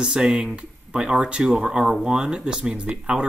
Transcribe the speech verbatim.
is saying by R two over R one, this means the outer